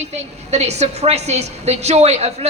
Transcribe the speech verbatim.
We think that it suppresses the joy of learning.